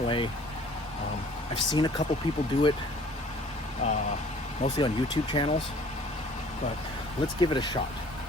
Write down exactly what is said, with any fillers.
way. Um, I've seen a couple people do it, uh, mostly on YouTube channels, but let's give it a shot.